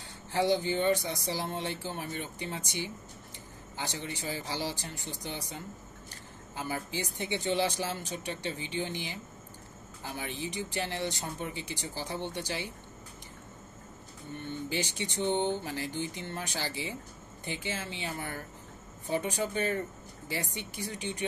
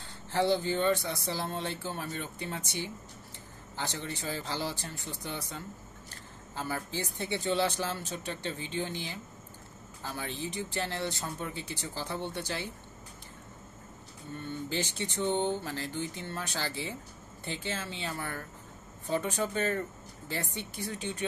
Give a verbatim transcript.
Hello viewers, আসসালামু আলাইকুম। আমি রক্তিম আছি। আশা করি সবাই ভালো আছেন, সুস্থ আছেন। আমার পেজ থেকে চলে আসলাম ছোট্ট একটা ভিডিও নিয়ে। আমার ইউটিউব চ্যানেল সম্পর্কে কিছু কথা বলতে চাই। বেশ কিছু মানে দুই তিন মাস আগে থেকে আমি আমার ফটোশপের বেসিক কিছু টিউটোরিয়াল